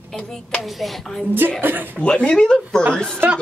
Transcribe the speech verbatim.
Every Thursday I'm there. Let me be the first to go